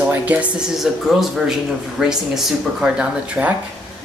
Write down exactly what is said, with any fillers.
So I guess this is a girl's version of racing a supercar down the track.